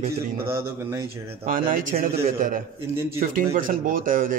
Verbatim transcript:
बता दो कि नहीं छेड़े, हाँ नहीं छेड़े तो बेहतर है। फिफ्टीन परसेंट बहुत है।